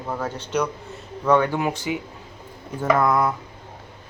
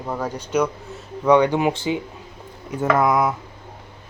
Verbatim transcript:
ಇವಾಗ ಜಸ್ಟ್ ಇವಾಗ ಇದು ಮುಗಿಸಿ ಇದನ್ನು